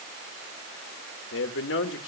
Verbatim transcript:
They have been known to